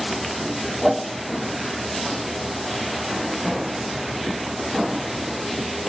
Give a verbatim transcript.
(no speech)